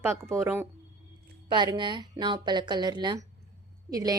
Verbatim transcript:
பார்க்க போகிறோம். பாருங்கள், நான் பல கலரில் இதில்